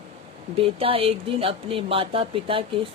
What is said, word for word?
बेटा एक दिन अपने माता पिता के